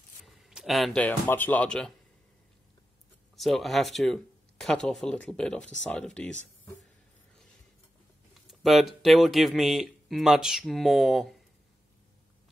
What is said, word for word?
and they are much larger. So I have to cut off a little bit of the side of these. But they will give me much more